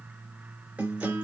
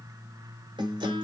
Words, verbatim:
(no speech)